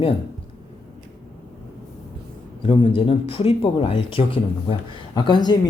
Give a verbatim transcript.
이런 문제는 풀이법을 아예 기억해 놓는 거야. 아까 선생님이